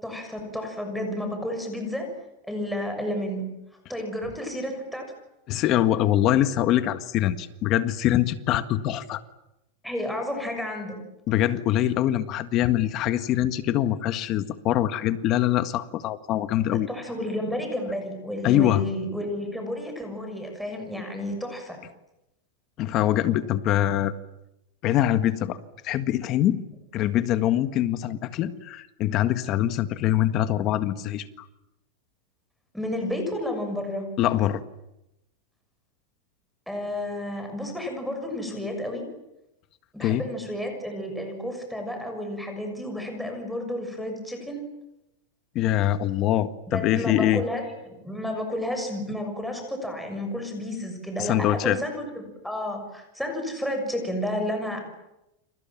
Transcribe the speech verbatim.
تحفة تحفة بجد، ما باكلش بيتزا إلا إلا منه. طيب جربت السي رانش بتاعته؟ الس... و- والله لسه هقول لك على السيرانش، بجد السيرانش بتاعته تحفه. هي أعظم حاجة عنده. بجد قليل قوي لما حد يعمل حاجه سيرانش كده وما فيهاش الزفاره والحاجات دي. لا لا لا، صعبه صعبه صعبه جامده قوي. تحفة، والجمبري جمبري وال... ايوه. وال... والكابوريا كابوريا، فاهم يعني تحفة. فهو جا- طب آه، بعيدا عن البيتزا بقى، بتحب ايه تاني غير البيتزا؟ اللي هو ممكن مثلا اكله انت عندك استعداد مثلا تاكلها يومين ثلاثه ورا بعض ما تزهقش منها. من البيت ولا من بره؟ لا بره. آه بص، بحب برضو المشويات قوي. بحب اوكي. المشويات ال- الكفتة بقى والحاجات دي، وبحب قوي برضو الفرايد تشيكن. يا الله، طب ايه بس في ما ايه؟ باكلهاش ما باكلهاش ما باكلهاش قطع، يعني ما باكلش بيسز كده، لا اكل سندوتشات. ساندوتش. اه ساندوتش فرايد تشيكن ده اللي انا